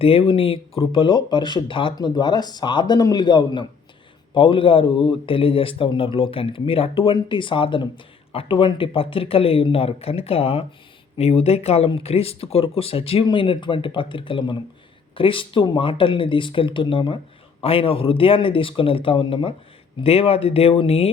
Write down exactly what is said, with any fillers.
దేవుని కృపలో పరిశుద్ధాత్మ ద్వారా సాధనములుగా ఉన్నాం. పౌలు గారు తెలియజేస్తూ ఉన్నారు లోకానికి, మీరు అటువంటి సాధనం, అటువంటి పత్రికలే ఉన్నారు. కనుక ఈ ఉదయకాలం క్రీస్తు కొరకు సజీవమైనటువంటి పత్రికలు. మనం క్రీస్తు మాటల్ని తీసుకెళ్తున్నామా? ఆయన హృదయాన్ని తీసుకొని వెళ్తా ఉన్నామా? దేవాది దేవుని